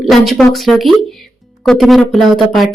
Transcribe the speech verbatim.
lunch బాక్స్లోకి కొత్తిమీర పులావ్తో పాటు